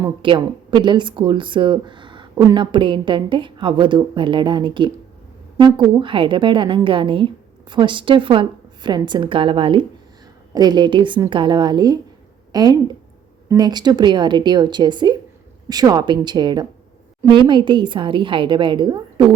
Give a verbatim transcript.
ముఖ్యం. పిల్లలు స్కూల్స్ ఉన్నప్పుడు ఏంటంటే అవ్వదు వెళ్ళడానికి. నాకు హైదరాబాద్ అనగానే ఫస్ట్ ఆఫ్ ఆల్ ఫ్రెండ్స్ని కలవాలి, రిలేటివ్స్ని కలవాలి, అండ్ నెక్స్ట్ ప్రియారిటీ వచ్చేసి షాపింగ్ చేయడం. మేమైతే ఈసారి హైదరాబాద్ టూ